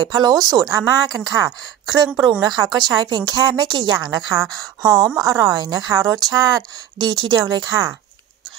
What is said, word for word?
พะโล้สูตรอาม่ากันค่ะเครื่องปรุงนะคะก็ใช้เพียงแค่ไม่กี่อย่างนะคะหอมอร่อยนะคะรสชาติดีทีเดียวเลยค่ะ